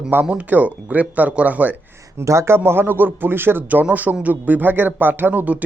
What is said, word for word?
মামুনকেও গ্রেপ্তার করা হয়। ঢাকা মহানগর পুলিশের জনসংযোগ বিভাগের পাঠানো দুটি